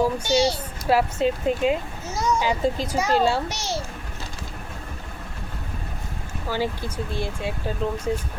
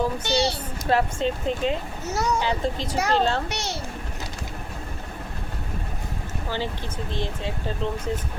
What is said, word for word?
হোমসের scrub set থেকে এত কিছু পেলাম, অনেক কিছু দিয়েছে। একটা ডোমসের